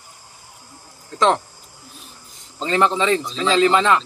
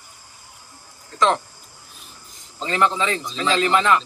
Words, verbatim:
Ito. Panglima ko na rin. Kanya lima na.